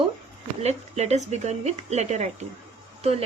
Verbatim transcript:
So let let us begin with letter writing. So